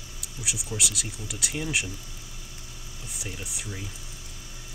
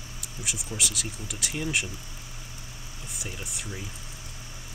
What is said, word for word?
which of course is equal to tangent of theta three.